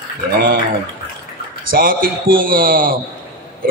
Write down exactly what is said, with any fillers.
Yan. Sa ating pong uh,